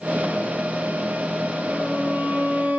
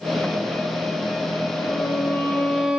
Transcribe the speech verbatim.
(no speech)